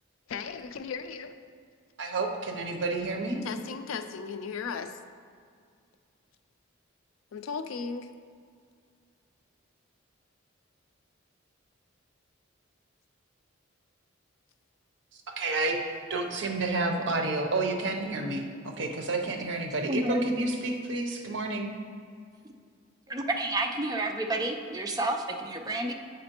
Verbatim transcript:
Hey, we can hear you. I hope. Can anybody hear me? Testing, testing. Can you hear us? I'm talking. Okay, I don't seem to have audio. Oh, you can hear me. Okay, because I can't hear anybody. Mm-hmm. April, can you speak, please? Good morning. Good morning. I can hear everybody. Yourself? I can hear Brandy.